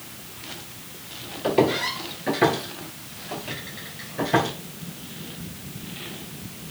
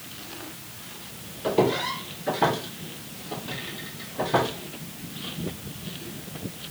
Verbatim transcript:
(no speech)